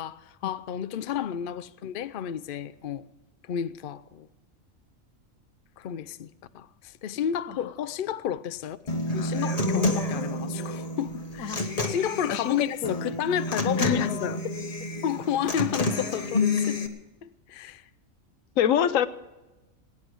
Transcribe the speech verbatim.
아, 나 오늘 좀 사람 만나고 싶은데 하면 이제 어, 동행 구하고 그런 게 있으니까. 근데 싱가포르, 어 싱가포르 어땠어요? 저는 싱가포르 경험밖에 안 해봐가지고 싱가포르 아, 가보긴 했어. 싱가포르 그 땅을 밟아보긴 했어요. 어, 공항에만 있어서 그런지. 대부분 사람